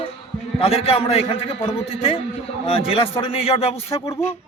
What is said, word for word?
তাদেরকে আমরা এখান থেকে পরবর্তীতে জেলা স্তরে নিয়ে যাওয়ার ব্যবস্থা করব।